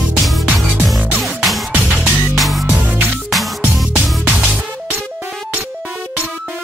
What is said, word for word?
(no speech)